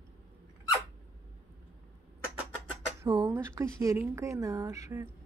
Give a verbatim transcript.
Солнышко серенькое наше.